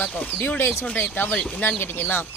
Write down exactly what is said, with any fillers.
வணக்கம். டியூ டேஸோட தகவல் என்னன்னு கேட்டிங்கன்னா,